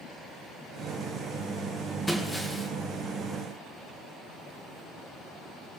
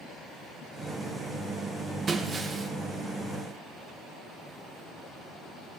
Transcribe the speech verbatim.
(no speech)